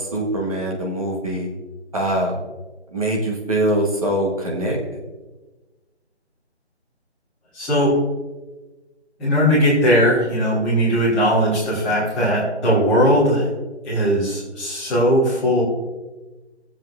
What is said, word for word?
Superman, the movie, uh, made you feel so connected? So, in order to get there, you know, we need to acknowledge the fact that the world is so full